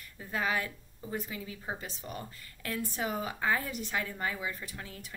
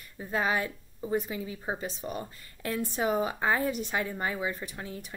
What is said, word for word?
that was going to be purposeful. And so I have decided my word for twenty